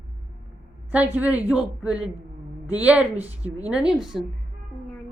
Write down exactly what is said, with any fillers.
Sanki böyle yok böyle değermiş gibi. İnanıyor musun?